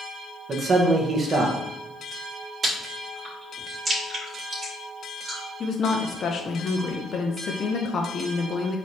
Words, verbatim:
But suddenly he stopped. He was not especially hungry, but in sipping the coffee and nibbling the